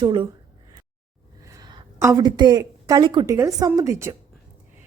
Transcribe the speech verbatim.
തുളു. അവിടുത്തെ കളിക്കുട്ടികൾ സമ്മതിച്ചു.